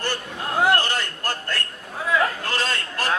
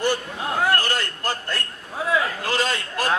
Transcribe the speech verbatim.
ನೂರ ಇಪ್ಪತ್ತೈದು ನೂರ ಇಪ್ಪತ್ತು